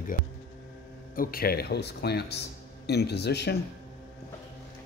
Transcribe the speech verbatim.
Go. Okay, hose clamps in position.